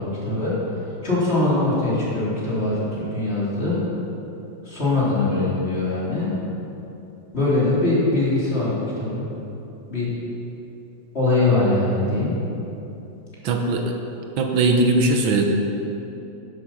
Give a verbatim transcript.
kitabı. Çok sonradan ortaya çıkıyor bu kitabı Atatürk'ün yazdığı. Sonradan öğreniliyor yani. Böyle de bir bilgisi var bu kitabın. Bir olayı var yani diyeyim. Kitapla, kitapla ilgili bir şey söyledin.